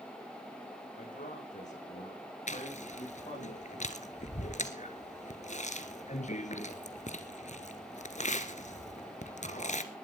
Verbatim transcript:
And cheesy.